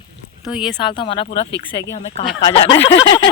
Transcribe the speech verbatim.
तो ये साल तो हमारा पूरा फिक्स है कि हमें कहाँ कहाँ जाना है।